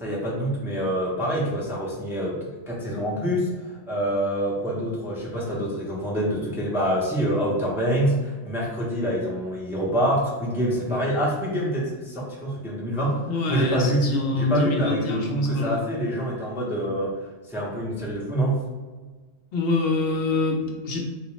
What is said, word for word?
Ça, il y a pas de doute, mais heu, pareil, tu vois, ça a re-signé, heu, t quatre saisons en plus. Heu, quoi d'autre? Je sais pas si tu as d'autres exemples en tête de trucs qui bah si, heu, Outer Banks, Mercredi là, ils ont ils repartent, Squid Game, c'est pareil. Ah Squid Game, peut-être, c'est sorti quand Squid Game? deux mille vingt? Moi j'ai Ouais, il est pas vu. sorti J'ai en pas vu, mais avec le deux mille vingt et un, je boom pense, que ça a voilà. fait, les gens étaient en mode, heu, c'est un peu une série de fous, non? Heu, j'ai